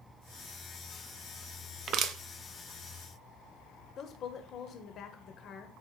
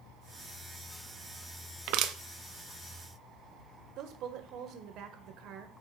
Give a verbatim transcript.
Those bullet holes in the back of the car